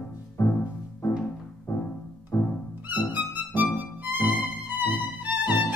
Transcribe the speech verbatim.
(no speech)